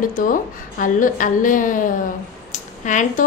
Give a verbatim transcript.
తో అల్లు అల్లు హ్యాండ్ తో